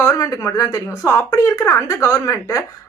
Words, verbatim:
கவர்மெண்ட்டுக்கு மட்டும் தான் தெரியும். ஸோ அப்படி இருக்கிற அந்த கவர்மெண்ட்டு